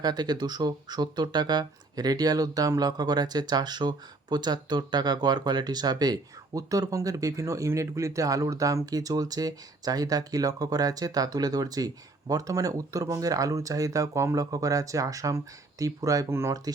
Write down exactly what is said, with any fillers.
টাকা থেকে দুশো সত্তর টাকা। রেডি আলুর দাম লক্ষ্য করা যাচ্ছে চারশো পঁচাত্তর টাকা গড় কোয়ালিটি হিসাবে। উত্তরবঙ্গের বিভিন্ন ইউনিটগুলিতে আলুর দাম কি চলছে, চাহিদা কি লক্ষ্য করা যাচ্ছে তা তুলে ধরছি। বর্তমানে উত্তরবঙ্গের আলুর চাহিদা কম লক্ষ্য করা যাচ্ছে। আসাম, ত্রিপুরা এবং নর্থ